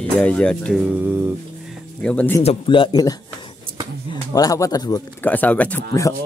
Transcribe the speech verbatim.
Iya iya tuh. Yang penting ceblok gitu. Malah apa tadi kok sampai ceblok.